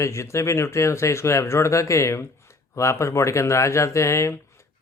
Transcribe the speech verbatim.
जितने भी न्यूट्रिएंट्स हैं इसको एब्जॉर्ब करके वापस बॉडी के अंदर आ जाते हैं।